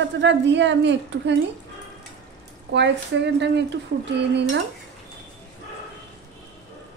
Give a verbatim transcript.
পাতাটা দিয়ে আমি একটুখানি কয়েক সেকেন্ড আমি একটু ফুটিয়ে নিলাম।